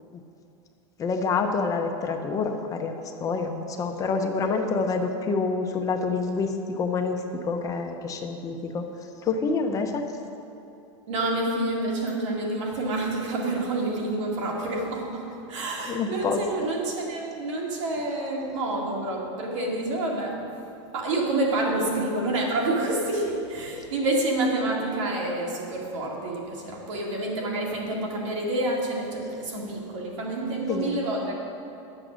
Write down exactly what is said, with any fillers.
legato alla letteratura, magari alla storia, non so, però sicuramente lo vedo più sul lato linguistico, umanistico che, che scientifico. Tuo figlio invece? No, mio figlio invece è un genio di matematica, però le lingue proprio no. Non, non, c'è, non, c'è, non c'è modo proprio, perché dice vabbè, ah, io come parlo scrivo, non è proprio così. Invece in matematica è super forte, gli piacerà. Poi ovviamente magari fa in tempo a cambiare idea, cioè, cioè, sono piccoli, fanno in tempo mille volte.